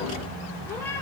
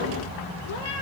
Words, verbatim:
(no speech)